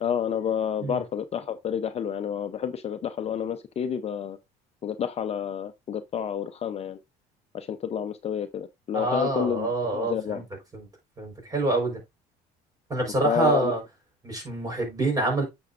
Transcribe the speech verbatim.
آه، أنا ب إمم. باعرف أقطّعها بطريقة حلوة يعني ما باحبش أقطّعها لو أنا ماسك إيدي ب باقطّعها على مقطّعة أو رخامة يعني، عشان تطلع مستوية كده، لو كان آه، كلّه آه، آه، زي بعض. فهمتك، فهمتك، فهمتك، حلو أوي ده. أنا أنت بصراحة مش من مُحبّين عمل